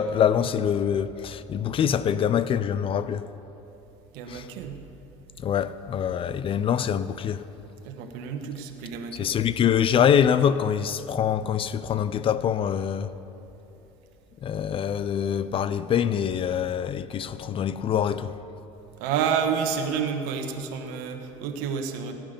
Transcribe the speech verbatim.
Elle a lancé le, le bouclier, il s'appelle Gamaken, je viens de me rappeler. Gamaken? Ouais, ouais, il a une lance et un bouclier. Je me rappelle même plus qu'il s'appelait Gamaken. C'est celui que Jiraiya il invoque quand il se prend, quand il se fait prendre en guet-apens euh, euh, par les Pain et, euh, et qu'il se retrouve dans les couloirs et tout. Ah oui, c'est vrai, même quand il se transforme. Euh... Ok, ouais, c'est vrai.